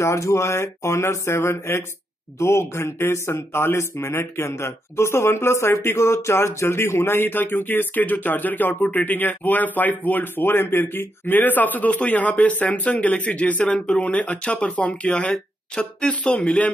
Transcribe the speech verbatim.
Charge हुआ है honour seven x दो घंटे सैंतालीस मिनट के अंदर। दोस्तों वन प्लस फाइव टी को तो चार्ज जल्दी होना ही था क्योंकि इसके जो चार्जर की आउटपुट रेटिंग है वो है फाइव वोल्ट फोर एम्पियर की। मेरे हिसाब से दोस्तों यहाँ पे Samsung Galaxy J seven pro ने अच्छा परफॉर्म किया है। छत्तीस सौ मिली